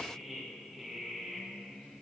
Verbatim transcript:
(no speech)